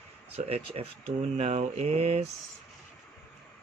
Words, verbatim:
So H F two now is